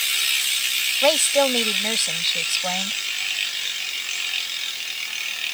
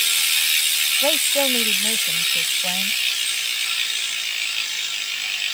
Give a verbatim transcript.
Ray still needed nursing, she explained.